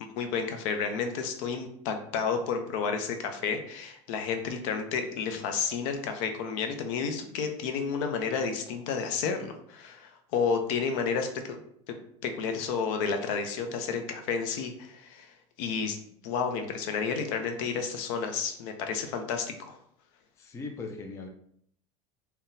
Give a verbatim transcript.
Muy buen café, realmente estoy impactado por probar ese café. La gente literalmente le fascina el café colombiano y también he visto que tienen una manera distinta de hacerlo o tienen maneras pecu- pe- peculiares o de la tradición de hacer el café en sí. Y wow, me impresionaría literalmente ir a estas zonas, me parece fantástico. Sí, pues genial.